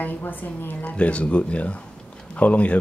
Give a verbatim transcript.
He was in London. That's good, yeah. How long you have